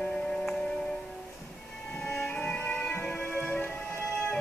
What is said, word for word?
(no speech)